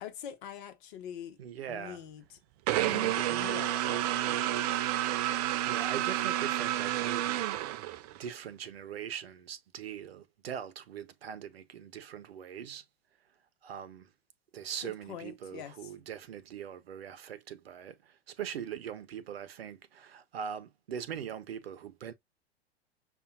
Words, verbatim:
I would say I actually yeah. need. Yeah, I definitely think that different generations deal dealt with the pandemic in different ways. Um, there's so Good many point, people yes. who definitely are very affected by it, especially young people. I think um, there's many young people who ben